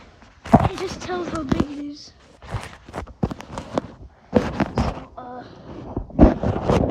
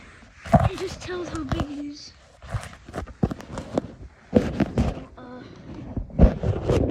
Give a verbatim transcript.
It just tells how big it is.